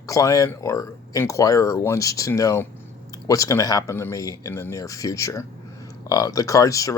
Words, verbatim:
client or inquirer wants to know what's going to happen to me in the near future. Uh, the cards